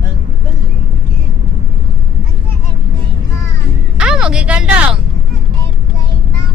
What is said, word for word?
Ang paligid. Ah, mag-ikandang.